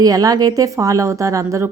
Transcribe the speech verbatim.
ఎలాగైతే ఫాలో అవుతారు అందరూ